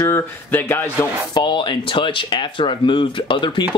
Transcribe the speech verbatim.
sure that guys don't fall and touch after I've moved other people.